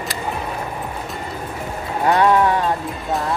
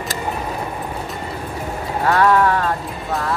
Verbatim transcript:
Ah, di ba?